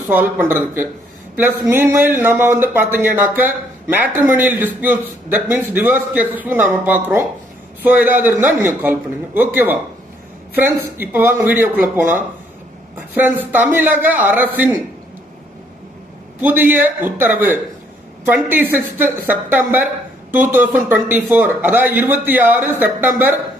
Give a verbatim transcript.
Solve பண்றதுக்கு. Plus meanwhile நம்ம வந்து பாத்தீங்கன்னாக்க matrimonial disputes that means divorce கேசஸும் நாம பாக்குறோம். சோ ஏதாவது இருந்தா நீங்க கால் பண்ணுங்க. ஓகேவா ஃப்ரெண்ட்ஸ்? இப்ப வாங்க வீடியோக்குள்ள போலாம். ஃப்ரெண்ட்ஸ், தமிழக அரசின் புதிய உத்தரவு twenty sixth September two thousand twenty four அதாவது இருபத்தி ஆறு செப்டம்பர்